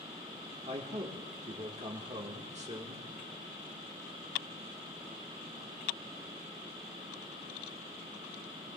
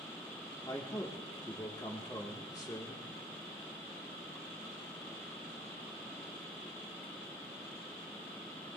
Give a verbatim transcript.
I hope he will come home soon.